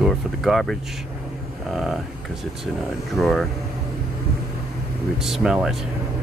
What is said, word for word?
Door for the garbage, because uh, it's in a drawer. We'd smell it.